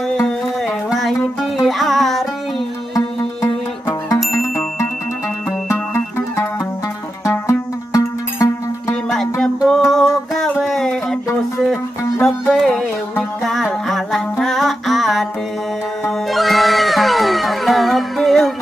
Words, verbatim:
Wahidi Ari Dimak nyebut gawe dosa lebih wikal Allah tak ada lebih